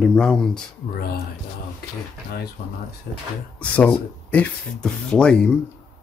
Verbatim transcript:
round. Right, okay, nice one, that's it, yeah. So if the flame